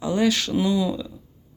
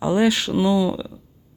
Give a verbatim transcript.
Але ж, ну,